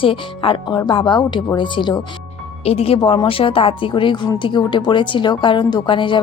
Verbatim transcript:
আর ওর বাবাও উঠে পড়েছিল। এদিকে বরমশাইও তাড়াতাড়ি করে ঘুম থেকে উঠে পড়েছিল, কারণ দোকানে যাবে।